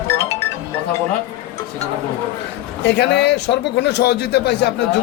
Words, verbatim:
কথা বলার সেখানে বলবো। এখানে সর্বক্ষণে সহযোগিতা পাইছে আপনার